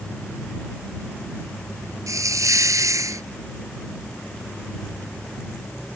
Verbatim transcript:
(no speech)